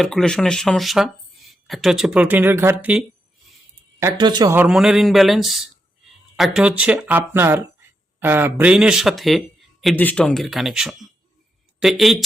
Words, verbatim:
সার্কুলেশনের সমস্যা, একটা হচ্ছে প্রোটিনের ঘাটতি, একটা হচ্ছে হরমোনের ইনব্যালেন্স, একটা হচ্ছে আপনার ব্রেইনের সাথে নির্দিষ্ট অঙ্গের কানেকশন। তো এই